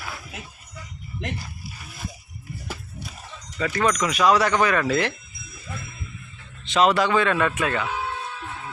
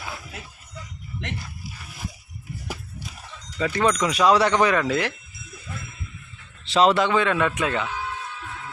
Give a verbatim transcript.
గట్టి పట్టుకోండి షాపు దాకా పోయిరండి షాపు దాకా పోయిరండి అట్లేగా